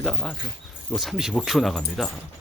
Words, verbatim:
요 삼십오 킬로미터 나갑니다.